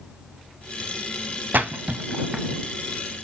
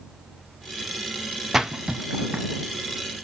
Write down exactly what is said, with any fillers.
(no speech)